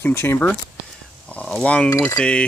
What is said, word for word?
vacuum chamber, uh, along with a